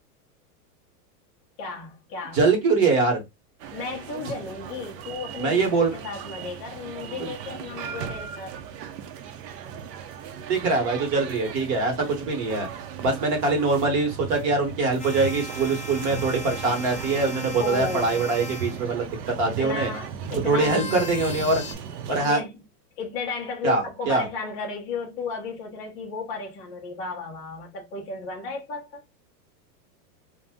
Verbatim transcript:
क्या क्या जल क्यों रही है यार? मैं क्यों जलूंगी? तू मैं ये बोल दिख रहा है भाई, तो जल रही है, ठीक है, ऐसा कुछ भी नहीं है। बस मैंने खाली नॉर्मली सोचा कि यार उनकी हेल्प हो जाएगी, स्कूल स्कूल में थोड़ी परेशान रहती है, उन्होंने बोला था पढ़ाई वढ़ाई के बीच में मतलब दिक्कत आती है उन्हें, तो थोड़ी हेल्प कर देंगे उन्हें। और और इतने टाइम तक मैं आपको परेशान कर रही थी और तू अभी सोच रहा है कि वो परेशान हो रही। वाह वाह वाह, मतलब कोई सेंस बन रहा है इस बात का?